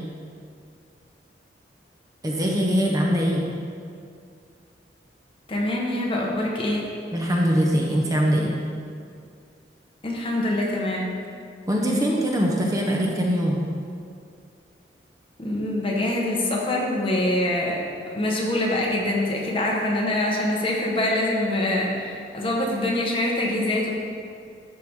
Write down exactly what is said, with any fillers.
ازيك يا جهاد عاملة ايه؟ تمام يا هبة، أخبارك إيه؟ الحمد لله، انتي عاملة ايه؟ الحمد لله تمام. كنت فين كده مختفية بقالك كام يوم؟ م- بجهز السفر ومشغولة بقى جدا. انت أكيد عارفة إن أنا عشان أسافر بقى لازم آه، أظبط الدنيا شوية في تجهيزاته.